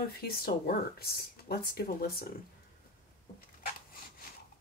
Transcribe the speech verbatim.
If he still works. Let's give a listen.